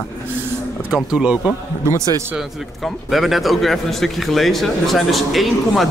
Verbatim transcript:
het kamp toelopen. Ik doe het steeds uh, natuurlijk het kamp. We hebben net ook weer even een stukje gelezen. Er zijn dus één komma